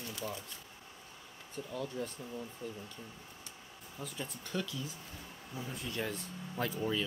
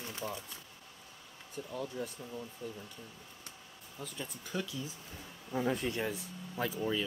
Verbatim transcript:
in the box. It said all dressed number one flavor and candy. I also got some cookies. I don't know if you guys like Oreos.